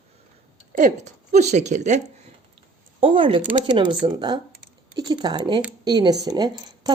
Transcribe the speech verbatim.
Evet, bu şekilde overlock makinamızın da iki tane iğnesini